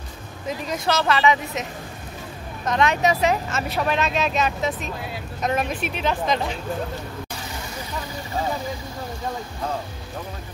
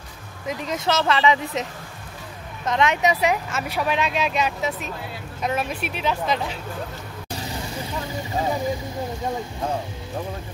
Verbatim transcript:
এদিকে সব আড়া দিছে, তারা আইতেছে, আমি সবার আগে আগে হাঁটতেছি কারণ আমি সিটি রাস্তাটা